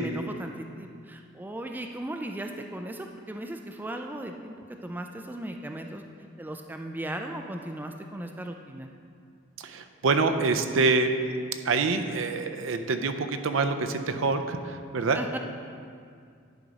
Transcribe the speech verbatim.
Me enojo tantito. Oye, ¿y cómo lidiaste con eso? Porque me dices que fue algo de tiempo que tomaste esos medicamentos, ¿te los cambiaron o continuaste con esta rutina? Bueno, este, ahí eh, entendí un poquito más lo que siente Hulk, ¿verdad?